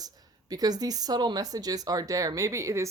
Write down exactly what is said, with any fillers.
because these subtle messages are there. Maybe it is